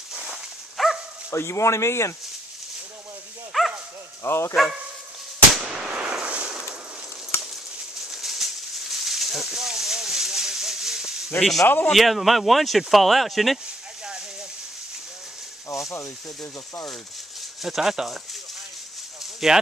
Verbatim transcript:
Oh, you wanted me in? Oh, okay. There's another one? Yeah, my one should fall out, shouldn't it? I got him. Oh, I thought they said there's a third. That's what I thought. Yeah.